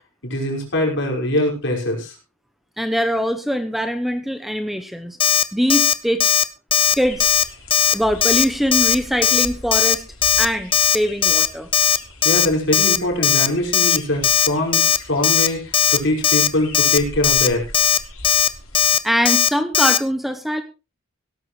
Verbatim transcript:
It is inspired by real places. And there are also environmental animations. These teach kids about pollution, recycling forest, and saving water. Yeah, that is very important. Animation is a strong, strong way to teach people to take care of the earth. And some cartoons are silent